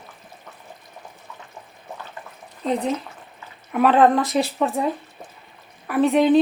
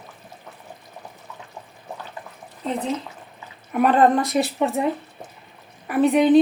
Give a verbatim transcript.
এই যে আমার রান্না শেষ পর্যায়ে আমি যেই